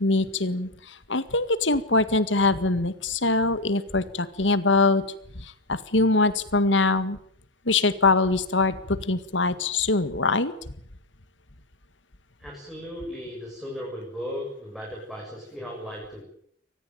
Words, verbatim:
Me too. I think it's important to have a mix. So, if we're talking about a few months from now, we should probably start booking flights soon, right? Absolutely, the sooner we book, the better prices we have likely.